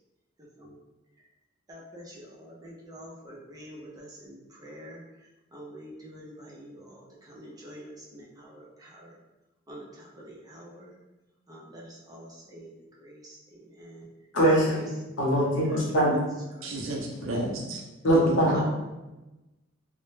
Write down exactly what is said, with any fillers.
Um, God bless you all. Thank you all for agreeing with us in prayer. Um, we do invite you all to come and join us in the hour of power on the top of the hour. Um, let us all say the grace. Amen. Grace of Grace our Lord of our Jesus Lord Christ, Jesus Christ, love of God,